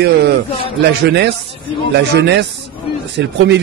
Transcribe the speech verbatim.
Euh, la jeunesse, la jeunesse, c'est le premier